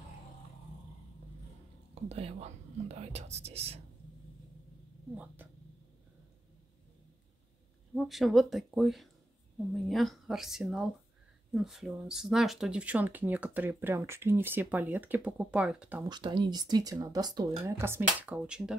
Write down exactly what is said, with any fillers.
Куда его? Ну, давайте вот здесь. Вот. В общем, вот такой у меня арсенал Influence. Знаю, что девчонки некоторые прям чуть ли не все палетки покупают, потому что они действительно достойные. Косметика очень даже